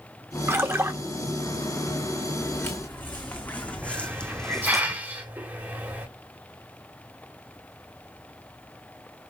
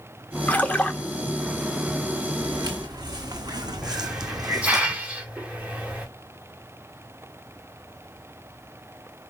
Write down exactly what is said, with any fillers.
(no speech)